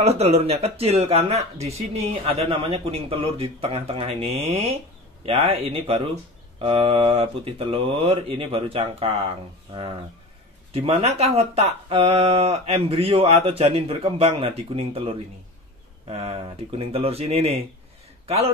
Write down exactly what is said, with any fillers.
Kalau telurnya kecil, karena di sini ada namanya kuning telur di tengah-tengah ini, ya, ini baru uh, putih telur, ini baru cangkang. Nah, di manakah letak uh, embrio atau janin berkembang? Nah, di kuning telur ini. Nah, di kuning telur sini nih. Kalau